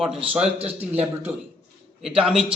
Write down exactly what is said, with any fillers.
soil testing laboratory. এটা আমি